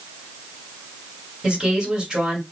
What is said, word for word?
His gaze was drawn